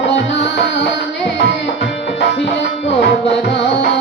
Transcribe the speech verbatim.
बनाने सिंह को बना